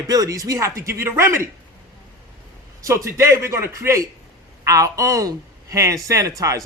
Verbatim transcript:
abilities, we have to give you the remedy. So today we're going to create our own hand sanitizer.